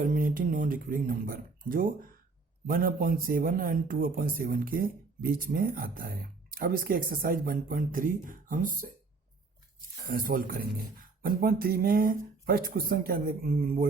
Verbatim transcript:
Terminating non recurring number जो one upon seven and to upon seven के बीच में आता है। अब इसके एक्सरसाइज वन पॉइंट थ्री हम सॉल्व करेंगे। वन पॉइंट थ्री में फर्स्ट क्वेश्चन क्या बोल